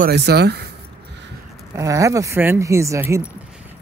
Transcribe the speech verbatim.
What I saw, uh, I have a friend. He's uh, he